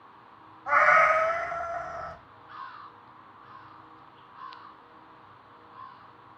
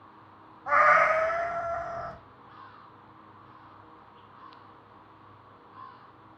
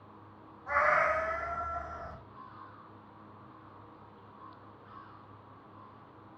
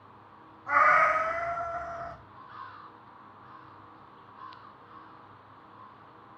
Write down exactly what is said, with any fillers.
(no speech)